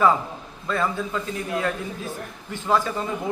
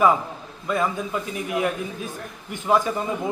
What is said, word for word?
भाई हम जनप्रतिनिधि है, जिन जिस विश्वास के तो हमें